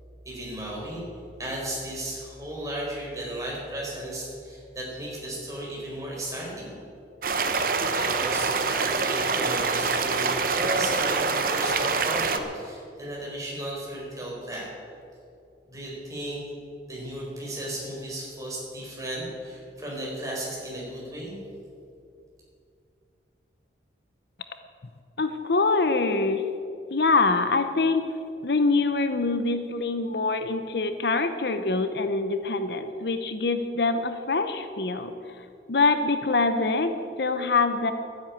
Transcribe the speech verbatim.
Even Maui adds this whole larger than life presence that makes the story even more exciting. Because it tells like a personal story than a traditional fairy tale plot. Do you think the newer Princess movies feels different from the classics in a good way? Of course. Yeah, I think the newer movies lean more into character growth and independence, which gives them a fresh feel. But the classics still have that